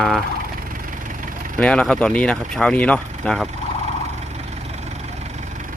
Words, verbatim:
แล้วนะครับตอนนี้นะครับเช้านี้เนาะนะครับ